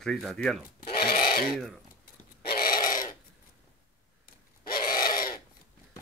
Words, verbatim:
Rita, tíralo. Venga, tíralo.